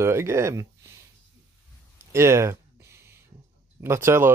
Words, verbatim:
Again. Yeah. Nutella.